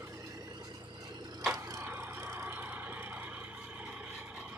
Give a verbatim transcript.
(no speech)